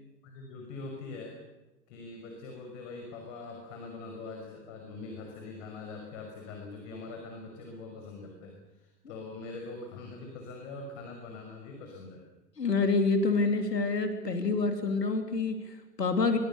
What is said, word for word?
बड़ी ड्यूटी होती है कि बच्चे बोलते भाई पापा आप खाना बना दो, आज आज मम्मी के हाथ से नहीं खाना, आज आपके हाथ से खाना, क्योंकि हमारा खाना बच्चे लोग बहुत पसंद करते हैं। तो मेरे को खाना भी पसंद है और खाना बनाना भी पसंद है। अरे ये तो मैंने शायद पहली बार सुन रहा हूँ कि पापा की